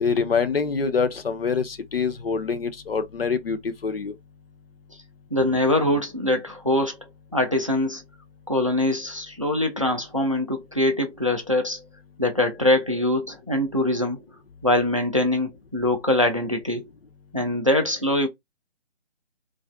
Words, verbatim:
reminding you that somewhere a city is holding its ordinary beauty for you. The neighborhoods that host artisans colonies slowly transform into creative clusters that attract youth and tourism while maintaining local identity. And that slow